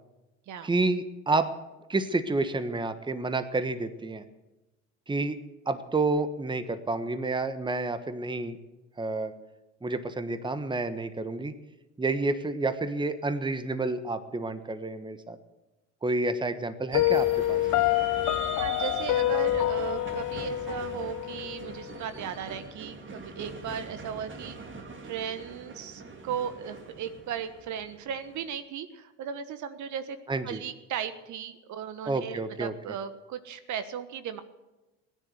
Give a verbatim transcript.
या कि आप किस सिचुएशन में आके मना कर ही देती हैं कि अब तो नहीं कर पाऊँगी मैं या मैं या फिर नहीं अ, मुझे पसंद ये काम मैं नहीं करूँगी या ये फिर या फिर ये अनरीज़नेबल आप डिमांड कर रहे हैं मेरे साथ? कोई ऐसा एग्ज़ाम्पल है क्या आपके पास? हाँ, जैसे अगर अ, कभी ऐसा हो कि मुझे इस बात याद आ रहा है कि कभी एक बार ऐसा हुआ कि फ्रेंड्स को अ, एक बार एक फ्रेंड फ्रेंड भी नहीं थी, मतलब ऐसे समझो जैसे हाँ जी। कलीग टाइप थी। उन्होंने ओके, ओके, मतलब ओके। अ, कुछ पैसों की डिमांड